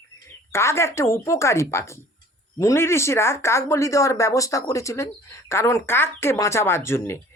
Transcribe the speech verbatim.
কাক একটা উপকারী পাখি। মুনি ঋষিরা কাক বলি দেওয়ার ব্যবস্থা করেছিলেন, কারণ কাককে বাঁচাবার জন্যে।